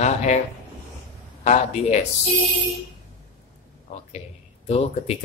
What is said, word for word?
H F H D S. Oke, itu ketika